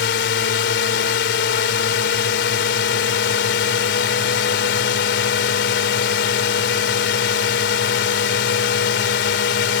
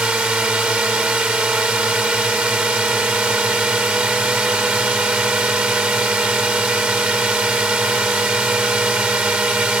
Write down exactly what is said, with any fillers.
(no speech)